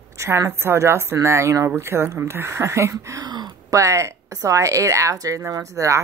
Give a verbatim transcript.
trying not to tell Justin that, you know, we're killing some time. But, so I ate after and then went to the doctor.